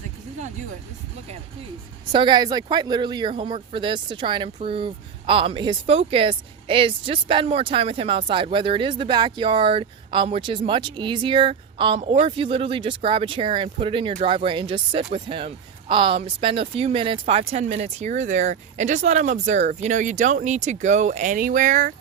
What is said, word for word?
Because he's gonna do it. Just look at it, please. So guys, like quite literally your homework for this to try and improve um, his focus is just spend more time with him outside, whether it is the backyard, um, which is much easier, um, or if you literally just grab a chair and put it in your driveway and just sit with him. Um, spend a few minutes, five, ten minutes here or there, and just let him observe. You know, you don't need to go anywhere